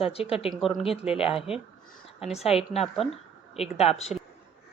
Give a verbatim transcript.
त्याची कटिंग करून घेतलेली आहे आणि साईडनं आपण एक दाब शिलाई